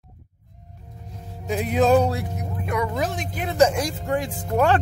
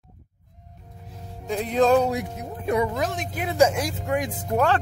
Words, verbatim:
Hey, yo, you're really getting the eighth grade squad.